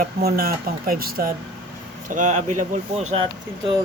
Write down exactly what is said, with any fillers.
mo na pang five star. Saka available po sa atin ito